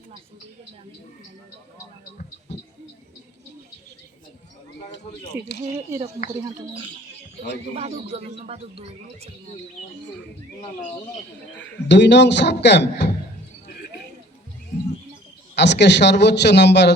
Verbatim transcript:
এরকম করে হাঁটা দুই নং সাব ক্যাম্প আজকে সর্বোচ্চ নাম্বার